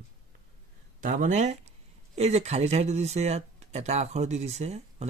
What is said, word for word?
তাৰ মানে এই যে খালি ঠাইটো দিছে ইয়াত এটা আখৰ দি দিছে মানে